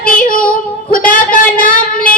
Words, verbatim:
खुदा का नाम ले